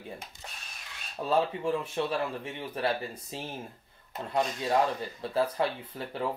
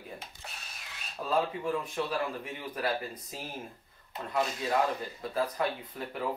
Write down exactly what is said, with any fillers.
again. A lot of people don't show that on the videos that I've been seeing on how to get out of it, but that's how you flip it over.